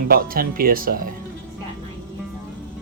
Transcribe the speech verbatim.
About ten P S I.